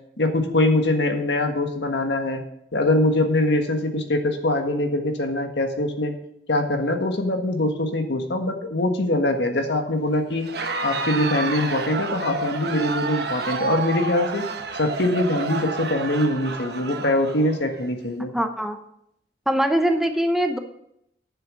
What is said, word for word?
या कुछ कोई मुझे नया दोस्त बनाना है, या अगर मुझे अपने रिलेशनशिप स्टेटस को आगे लेकर के चलना है, कैसे उसमें क्या करना है, तो वो सब मैं अपने दोस्तों से ही पूछता हूँ। बट वो चीज़ अलग है, जैसा आपने बोला कि आपके लिए फैमिली इंपॉर्टेंट है, तो हाँ फैमिली मेरे लिए इंपॉर्टेंट है, और मेरे ख्याल से सबके लिए फैमिली सबसे पहले ही होनी चाहिए, वो प्रायोरिटी में सेट होनी चाहिए। हाँ हाँ, हमारी जिंदगी में